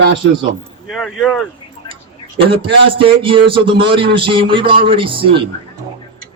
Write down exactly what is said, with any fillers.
Fascism. You're yours. In the past eight years of the Modi regime, we've already seen